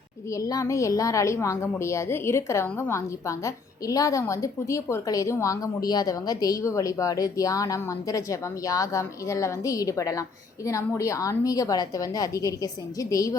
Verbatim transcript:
இது எல்லாமே எல்லாராலையும் வாங்க முடியாது, இருக்கிறவங்க வாங்கிப்பாங்க. இல்லாதவங்க வந்து புதிய பொருட்கள் எதுவும் வாங்க முடியாதவங்க தெய்வ வழிபாடு, தியானம், மந்திர ஜபம், யாகம் இதெல்லாம் வந்து ஈடுபடலாம். இது நம்முடைய ஆன்மீக பலத்தை வந்து அதிகரிக்க செஞ்சு தெய்வ